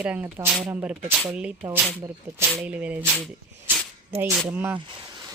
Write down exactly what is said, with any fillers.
செய்கிறாங்க. துவரம்பருப்பு கொல்லி துவரம்பருப்பு கொல்லையில் விளைஞ்சிது. இதான் இருமா